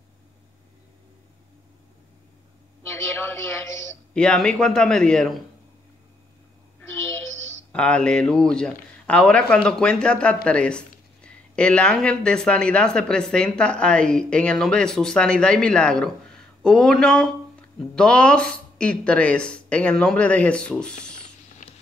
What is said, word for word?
Me dieron diez. ¿Y a mí cuántas me dieron? diez. Aleluya. Ahora cuando cuente hasta tres, el ángel de sanidad se presenta ahí en el nombre de su sanidad y milagro. Uno, dos y tres en el nombre de Jesús.